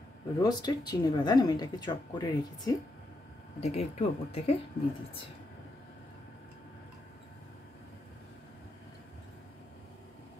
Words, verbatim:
Roasted চিনেবাদাম আমি এটাকে chop করে রেখেছি, এটাকে একটু ওপর থেকে দিয়ে দিচ্ছি।